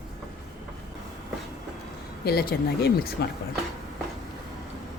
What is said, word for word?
ಎಲ್ಲ ಚೆನ್ನಾಗಿ ಮಿಕ್ಸ್ ಮಾಡ್ಕೊಳ್ಳೋಣ.